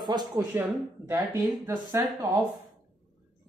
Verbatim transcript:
First question, that is the set of